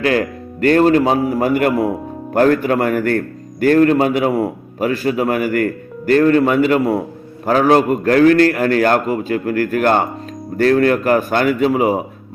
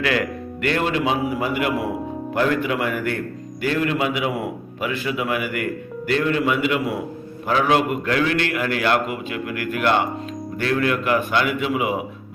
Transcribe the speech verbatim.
అంటే దేవుని మందిరము పవిత్రమైనది, దేవుని మందిరము పరిశుద్ధమైనది, దేవుని మందిరము పరలోక గవిని అని యాకోబు చెప్పిన రీతిగా దేవుని యొక్క సాన్నిధ్యంలో